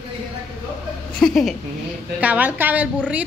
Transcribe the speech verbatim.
Cabalcaba el burrito.